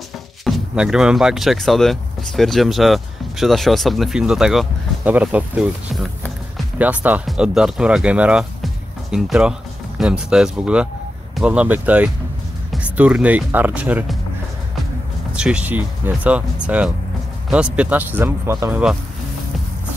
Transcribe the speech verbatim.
Nagrywałem bikecheck Sody. Stwierdziłem, że przyda się osobny film do tego. Dobra, to od tyłu zaczniemy. Piasta od Dartmoora Gamera. Intro. Nie wiem co to jest w ogóle. Wolnobieg tutaj z turniej Archer. trzydzieści, nie co? C L. No z piętnaście zębów ma tam chyba.